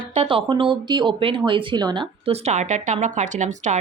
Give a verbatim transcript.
টা তখনও অবধি ওপেন হয়েছিল না, তো স্টার্টারটা আমরা খাচ্ছিলাম। স্টার